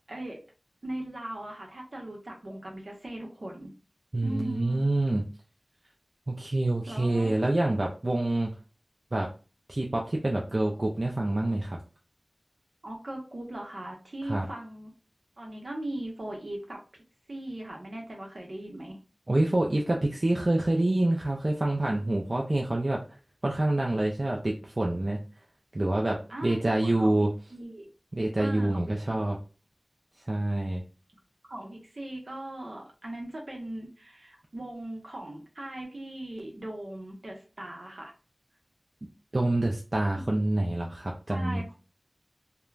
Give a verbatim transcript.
เอ้ยในลาวอะค่ะแทบจะรู้จักวงกามิกาเซ่ทุกคนอือืมมโอเคโอเคแล้วแล้วอย่างแบบวงแบบทีป๊อปที่เป็นแบบเกิร์ลกรุ๊ปเนี่ยฟังบ้างไหมครับอ๋อเกิร์ลกรุ๊ปเหรอคะที่ฟังครับตอนนี้ก็มีโฟร์อีฟกับพิกซี่ค่ะไม่แน่ใจว่าเคยได้ยินไหมโอ้ยโฟอีฟกับพิกซี่เคยเคยได้ยินครับเคยฟังผ่านหูเพราะว่าเพลงเขานี่แบบค่อนข้างดังเลยใช่แบบติดฝนเนี่ยหรือว่าแบบอ่าเดจายูของพิกซี่เดจาอ่ายูผมของพิกซี่ ก็ชอบใช่ของพิกซี่ก็อันนั้นจะเป็นวงของค่ายพี่โดมเดอะสตาร์ค่ะโดมเดอะสตาร์คนไหนเหรอครับใช่จำ